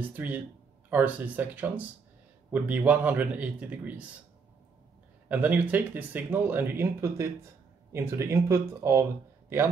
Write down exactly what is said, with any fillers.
these three R C sections would be one hundred eighty degrees. And then you take this signal and you input it into the input of